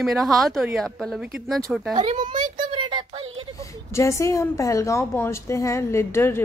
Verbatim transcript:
मेरा हाथ और ये एप्पल अभी कितना छोटा है। अरे मम्मा एकदम रेड एप्पल, ये देखो। जैसे ही हम पहलगांव पहुंचते हैं, लिडर